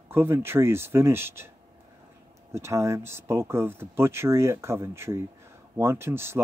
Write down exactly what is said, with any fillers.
Coventry is finished. The Times spoke of the butchery at Coventry, wanton slaughter.